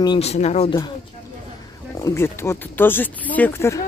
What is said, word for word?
Меньше народа. Где-то вот тоже сектор.